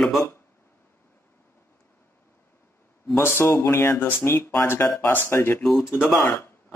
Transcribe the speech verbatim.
लगभग बसो गुणिया दस नी पांच घात पास्कल जेटલું ઊંચું દબાણ